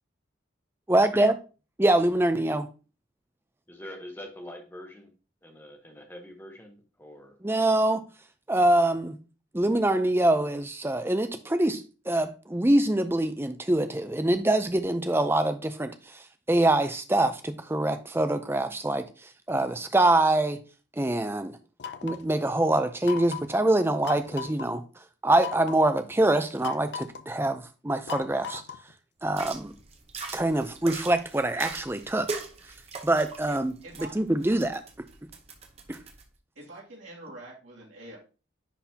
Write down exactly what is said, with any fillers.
What, Dad? Yeah, Luminar Neo. Is there is that the light version and a and a heavy version, or no? Um, Luminar Neo is, uh, and it's pretty uh, reasonably intuitive, and it does get into a lot of different A I stuff to correct photographs, like uh, the sky, and m- make a whole lot of changes, which I really don't like because you know I, I'm more of a purist, and I like to have my photographs um, kind of reflect what I actually took. But um, but you can do that. If I can interact with an A I